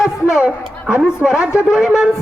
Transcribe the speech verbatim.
आम्ही स्वराज्यद्रोही माणसं